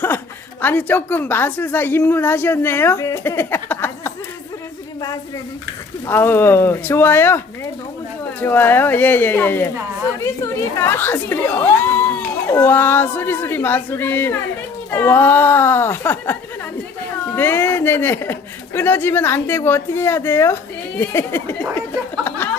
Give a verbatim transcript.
아니 조금 마술사 입문하셨네요? 네. 아주 스리스리스리 마술해도. 아우 좋아요? 네 너무 좋아요. 좋아요? 예예예 예, 예. 수리수리 마술이. 와 수리수리 마술이. 와. 네네네. 끊어지면 안 되고 어떻게 해야 돼요? 네. 네.